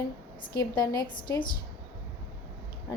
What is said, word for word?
skip the next stitch